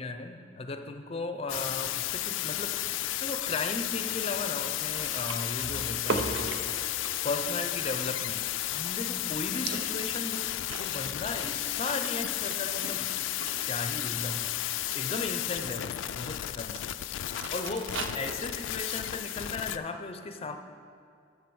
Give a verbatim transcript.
है। अगर तुमको उससे कुछ मतलब देखो क्राइम सीन के अलावा ना उसमें ये जो होता है पर्सनैलिटी डेवलपमेंट, देखो कोई भी सिचुएशन तो बंदा इतना रिएक्ट करता है मतलब क्या ही एकदम एकदम इंसेंट है बहुत खतरनाक। और वो ऐसे सिचुएशन से निकलता है जहाँ पे उसके साथ